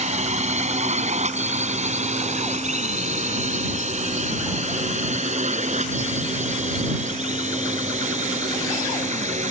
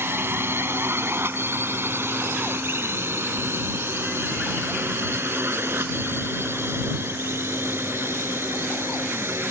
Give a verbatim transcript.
(no speech)